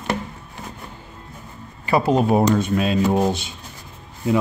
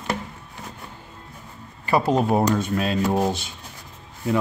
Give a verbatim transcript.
couple of owner's manuals.